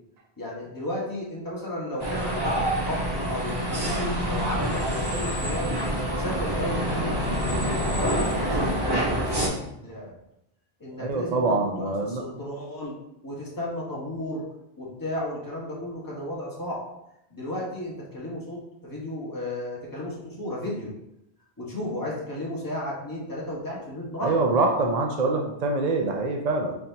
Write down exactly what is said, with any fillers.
يعني دلوقتي أنت مثلًا لو جينا نرجع إنك ايوه لازم طبعا. برضه تقعد في لا. السنترال وتستنى طابور وبتاع والكلام ده كله، كان الوضع صعب. دلوقتي أنت تكلمه صوت فيديو، آآ تكلمه صوت وصورة فيديو وتشوفه، عايز تكلمه ساعة اتنين تلاتة وأنت قاعد في البيت ايوه براحتك. براحتك، ما حدش هيقول لك بتعمل ايه، ده حقيقي فعلا.